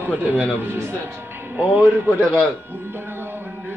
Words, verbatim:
Kote mena busi. Or kote ka